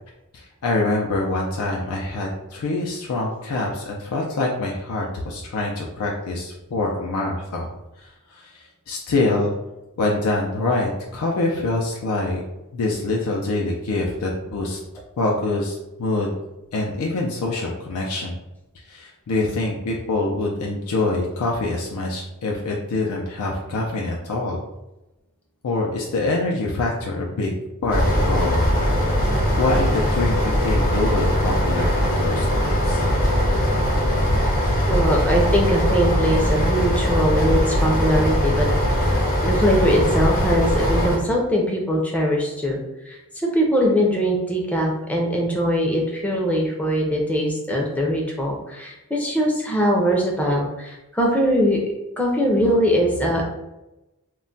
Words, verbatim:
I remember one time I had three strong calves and felt like my heart was trying to practice for a marathon. Still, when done right, coffee feels like this little daily gift that boosts focus, mood, and even social connection. Do you think people would enjoy coffee as much if it didn't have caffeine at all? Or is the energy factor a big part of why the drink became globally popular in the first place? Well, I think caffeine plays a huge role in its popularity, but the flavor itself has become something people cherish too. Some people even drink decaf and enjoy it purely for the taste of the ritual, which shows how versatile coffee, re- coffee really is. Uh,